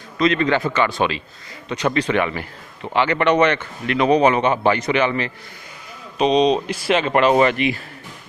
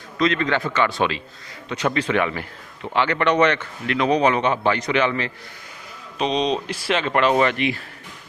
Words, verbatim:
To G B graphic card sorry, तो छब्बीस सौ रियाल में। तो आगे पड़ा हुआ है एक लिनोवो वालों का बाईस सौ रियाल में। तो इससे आगे पड़ा हुआ है जी